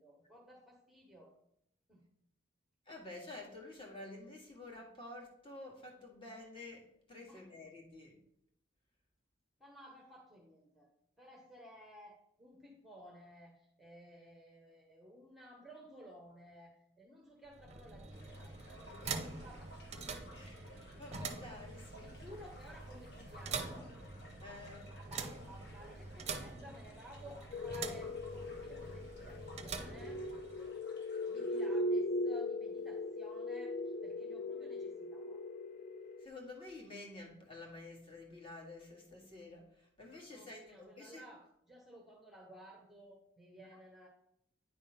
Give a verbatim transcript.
Un po' dà fastidio. Vabbè, certo, lui ci avrà l'ennesimo rapporto fatto bene tra i suoi meriti. Non ha per fatto niente. Per essere un pippone, eh, un brontolone, eh, non so che altra parola dire. Vabbè, dai, sì. Giuro che ora come studiamo. Eh, già me ne vado a fare di Pilates, di meditazione, perché ne ho proprio necessità. Secondo me gli meni al- alla maestra di Pilates stasera, ma invece No, sai, signora, se non invece la, già solo quando la guardo mi viene una...